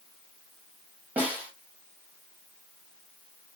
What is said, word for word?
(no speech)